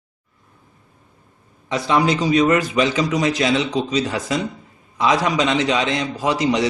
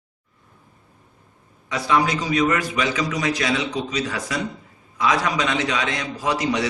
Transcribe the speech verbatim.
अस्सलाम वालेकुम viewers, welcome to my channel cook with Hasan. आज हम बनाने जा रहे हैं बहुत ही मज़ेदार